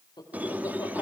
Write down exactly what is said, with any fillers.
(no speech)